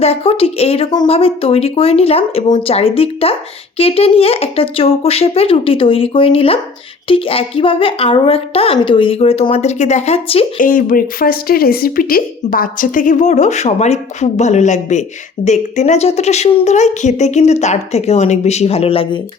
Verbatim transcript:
দেখো ঠিক এইরকমভাবে তৈরি করে নিলাম এবং চারিদিকটা কেটে নিয়ে একটা চৌকো শেপের রুটি তৈরি করে নিলাম। ঠিক একইভাবে আরও একটা আমি তৈরি করে তোমাদেরকে দেখাচ্ছি। এই ব্রেকফাস্টের রেসিপিটি বাচ্চা থেকে বড় সবারই খুব ভালো লাগবে। দেখতে না যতটা সুন্দর হয়, খেতে কিন্তু তার থেকে অনেক বেশি ভালো লাগে।